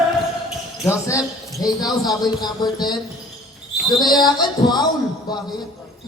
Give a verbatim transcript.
Joseph, hey ikaw, sabi yung number ten. Dumayakan, foul. Bakit?